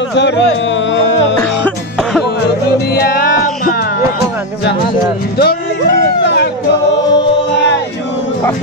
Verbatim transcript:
Duniaमा